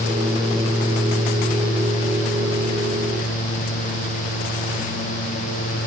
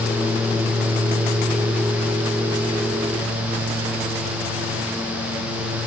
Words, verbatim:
(no speech)